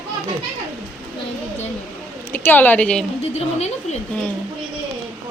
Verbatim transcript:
ଟିକେ ଅଲଗା ଡିଜାଇନ।